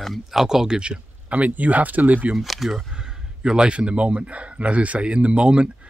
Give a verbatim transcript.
um, alcohol gives you. I mean, you have to live your your your life in the moment. And as I say, in the moment,